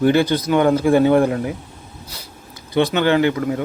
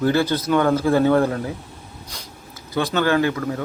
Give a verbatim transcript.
Video చూస్తున్న వాళ్ళందరికీ ధన్యవాదాలండి. చూస్తున్నారు కదండి ఇప్పుడు మీరు